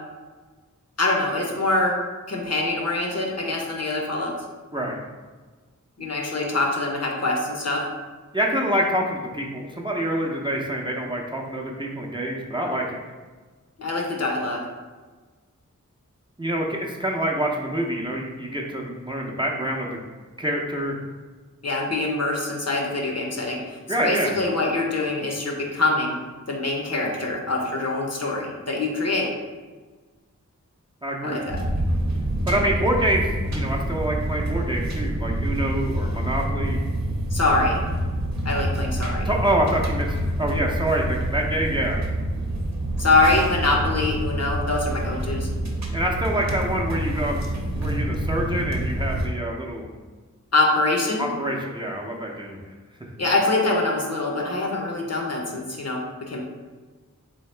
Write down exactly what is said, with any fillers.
I don't know, it's more companion-oriented, I guess, than the other Fallouts. Right. You can actually talk to them and have quests and stuff. Yeah, I kind of like talking to the people. Somebody earlier today saying they don't like talking to other people in games, but I like it. I like the dialogue. You know, it's kind of like watching a movie, you know? You get to learn the background of the character. Yeah, be immersed inside the video game setting. So right, basically yeah. what you're doing is you're becoming the main character of your own story that you create. I agree. I like that. But I mean, board games, you know, I still like playing board games too, like Uno or Monopoly. Sorry. I like playing Sorry. Oh, I thought you missed. Oh, yeah, Sorry. That game, yeah. Sorry, Monopoly, Uno, those are my go-tos. And I still like that one where you go, where you're the surgeon and you have the uh, little Operation? Operation, yeah, I love that game. Yeah, I played that when I was little, but I haven't really done that since, you know, became